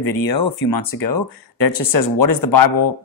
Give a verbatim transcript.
video a few months ago that just says, what is the Bible